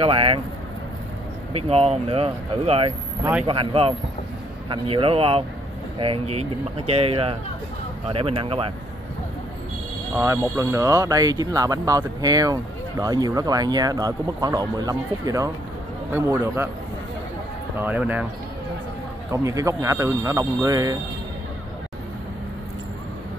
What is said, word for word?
Các bạn biết ngon không nữa, thử coi. Thôi có hành phải không? Hành nhiều lắm đúng không? Hèn gì nhịn mặt nó chê ra. Rồi để mình ăn các bạn. Rồi một lần nữa, đây chính là bánh bao thịt heo. Đợi nhiều đó các bạn nha, đợi cũng mất khoảng độ mười lăm phút gì đó mới mua được á. Rồi để mình ăn. Công như cái góc ngã tư nó đông ghê.